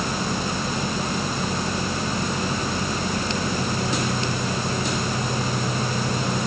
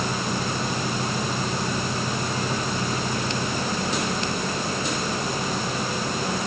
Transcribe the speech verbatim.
(no speech)